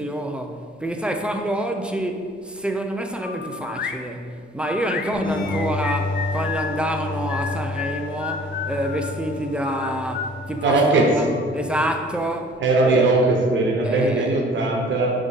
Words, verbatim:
loro, perché sai, farlo oggi secondo me sarebbe più facile, ma io ricordo ancora quando andarono a Sanremo eh, vestiti da tipo esatto, erano i rock, quelli negli anni ottanta.